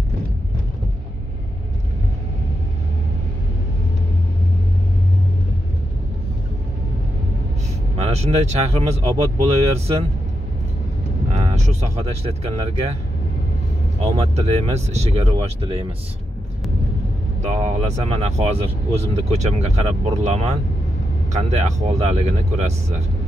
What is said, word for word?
Mana shunday shahrimiz obod bo'laversin. Shu sohada ishlayotganlarga omad tilaymiz, ishiga rivoj tilaymiz. Xohlasa mana hozir o'zimni ko'chamga qarab burilaman. Qanday ahvoldaligini ko'rasizlar.